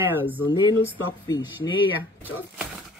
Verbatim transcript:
Also, nehmen wir Stockfisch, ne, ja.